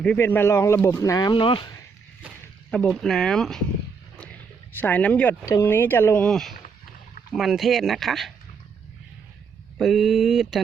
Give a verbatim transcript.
พี่เป็นมาลองระบบน้ำเนาะระบบน้ำสายน้ำหยดตรงนี้จะลงมันเทศนะคะปื๊ด